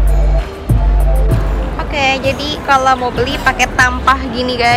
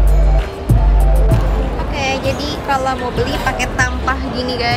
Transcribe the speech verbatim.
Oke, jadi kalau mau beli pakai tampah gini guys.